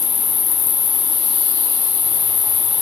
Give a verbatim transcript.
(no speech)